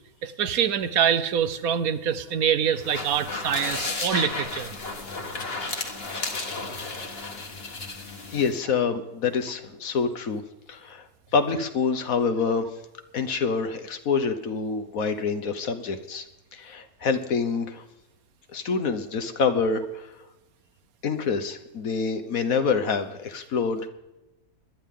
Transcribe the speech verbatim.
especially when a child shows strong interest in areas like art, science, or literature. Yes, uh, that is so true. Public schools, however, ensure exposure to wide range of subjects, helping students discover interests they may never have explored